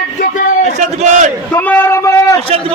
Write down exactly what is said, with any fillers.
তোমার আমার